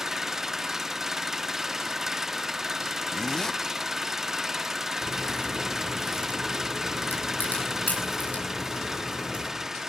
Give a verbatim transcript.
(no speech)